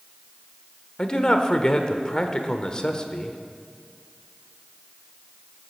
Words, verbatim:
I do not forget the practical necessity.